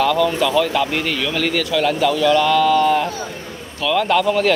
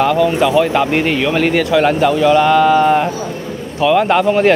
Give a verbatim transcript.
打風就可以搭呢啲，如果咪呢啲吹撚走咗啦。台灣打風嗰啲